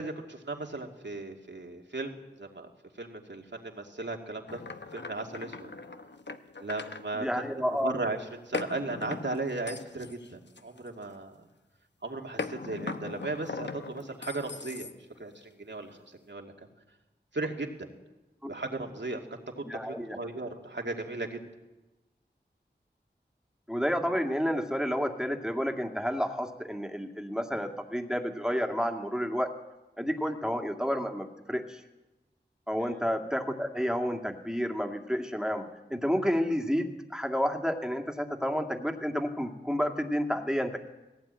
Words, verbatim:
زي كنت شُفناها مثلًا في في فيلم زي ما في فيلم في الفن مثّلها الكلام ده، فيلم عسل أسود، لمّا دي كان حقيقة آه. مَر عشرين سَنة قال أنا عدّى عليّا أعياد كتيرة جدًا، عمري ما عمري ما حسّيت زي العيد ده، لمّا هي بس أعطت له مثلًا حاجة رمزية مش فاكر عشرين جنيه والّا خمسة جنيه والّا كام، فرح جدًا بحاجة رمزية، فكان تكون دي تقييم حقيقة. صغيّر، حاجة جميلة جدًا. وده يعتبر ينقلنا للسؤال اللي هو التالت اللي بيقول لك أنت هل لاحظت إن ال ال مثلًا التقليد ده بيتغيّر مع مرور الوقت؟ أديك قُلت أهو يعتبر ما ما بتفرقش، هو أنت إمم. بتاخد عيدية أهو وأنت كبير ما بيفرقش معاهم، أنت ممكن إيه اللي يزيد حاجة واحدة إن أنت ساعتها طالما أنت كبرت أنت ممكن تكون بقى بتدّي أنت عيدية أنت